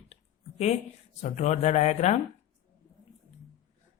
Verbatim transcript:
Okay, so draw the diagram.